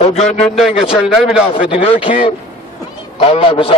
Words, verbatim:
O gönlünden geçenler bile affediliyor ki Allah bize